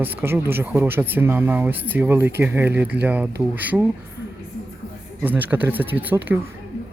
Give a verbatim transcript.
Скажу, дуже хороша ціна на ось ці великі гелі для душу. Знижка тридцять відсотків.